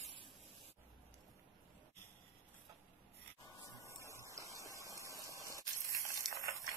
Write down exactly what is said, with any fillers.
(no speech)